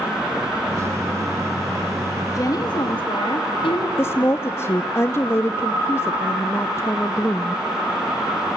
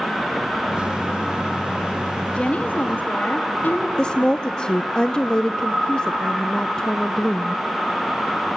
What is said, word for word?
This multitude undulated confusedly in the nocturnal gloom.